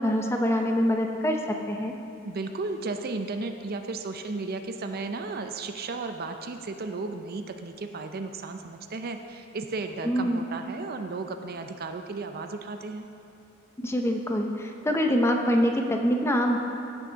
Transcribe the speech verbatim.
भरोसा बढ़ाने में मदद कर सकते हैं? बिल्कुल, जैसे इंटरनेट या फिर सोशल मीडिया के समय ना शिक्षा और बातचीत से तो लोग नई तकनीक के फायदे नुकसान समझते हैं। इससे डर कम हुँ, होता है और लोग अपने अधिकारों के लिए आवाज उठाते हैं। जी बिल्कुल। तो अगर दिमाग पढ़ने की तकनीक ना आम